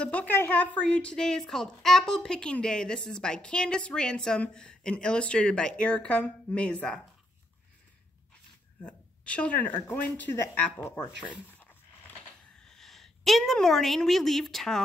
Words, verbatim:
The book I have for you today is called Apple Picking Day. This is by Candace Ransom and illustrated by Erica Meza. The children are going to the apple orchard. In the morning, we leave town.